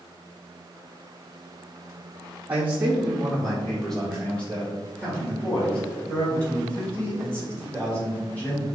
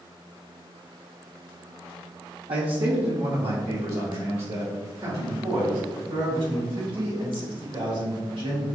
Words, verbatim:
I have stated in one of my papers on trams that, counting employees, there are between fifty and sixty thousand genuine